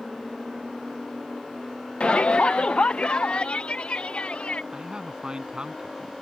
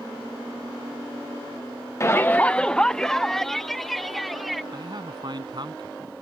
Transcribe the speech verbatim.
I have a fine tongue.